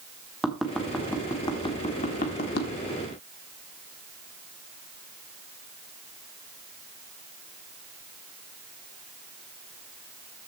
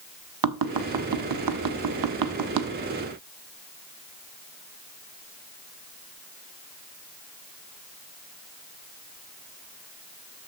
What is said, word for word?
(no speech)